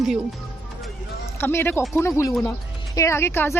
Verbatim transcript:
View, আমি এটা কখনো ভুলবো না। এর আগে কাজ